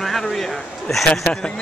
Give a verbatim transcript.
How to react.